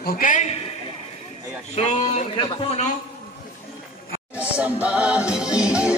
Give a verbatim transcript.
Okay? So, yan po, no?